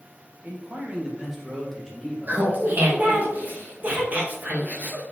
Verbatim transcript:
Inquiring the best road to Geneva. Oh, yeah, that, that, that's pretty